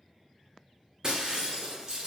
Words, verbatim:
(no speech)